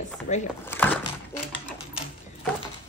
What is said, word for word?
It's right here.